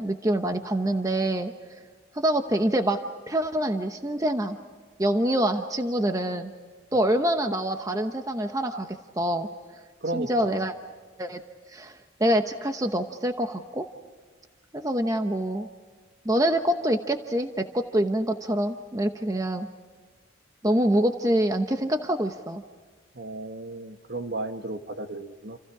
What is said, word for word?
느낌을 많이 받는데 하다못해 이제 막 태어난 이제 신생아, 영유아 친구들은 또 얼마나 나와 다른 세상을 살아가겠어. 심지어 그러니까. 내가 내가 예측할 수도 없을 것 같고 그래서 그냥 뭐 너네들 것도 있겠지 내 것도 있는 것처럼 이렇게 그냥 너무 무겁지 않게 생각하고 있어. 어, 그런 마인드로 받아들이는구나.